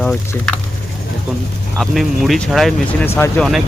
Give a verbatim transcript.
হচ্ছে। দেখুন আপনি মুড়ি ছাড়াই মেশিনের সাহায্যে অনেক